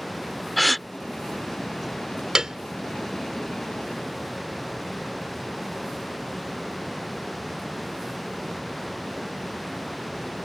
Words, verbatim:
(no speech)